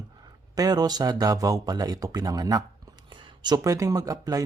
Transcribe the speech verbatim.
pero sa Davao pala ito pinanganak. So pwedeng mag-apply